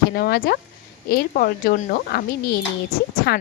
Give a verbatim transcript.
মেখে নেওয়া যাক। এরপর জন্য আমি নিয়ে নিয়েছি ছানা।